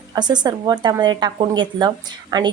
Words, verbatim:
असं सर्व त्यामध्ये टाकून घेतलं आणि